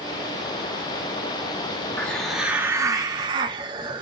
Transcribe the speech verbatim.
(no speech)